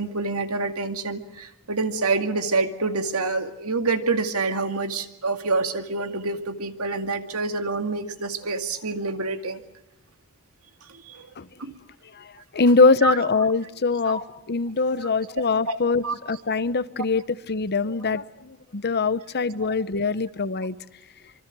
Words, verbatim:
pulling at your attention, but inside you decide to decide, you get to decide how much of yourself you want to give to people, and that choice alone makes the space feel liberating. Indoors are also of indoors also offers a kind of creative freedom that the outside world rarely provides.